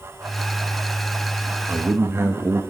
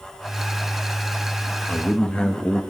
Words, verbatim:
I wouldn't have all